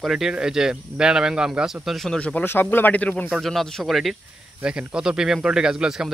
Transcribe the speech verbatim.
কোয়ালিটির এই যে ব্যানানা ম্যাঙ্গো আম গাছ, অত্যন্ত সুন্দর ফল, সবগুলো মাটিতে রোপণ করার জন্য আদর্শ কোয়ালিটির। দেখেন কত প্রিমিয়াম কোয়ালিটির গাছগুলো আজকে